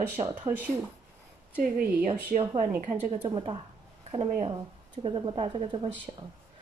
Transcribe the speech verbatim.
小套袖，这个也要需要换。你看这个这么大，看到没有？这个这么大，这个这么小。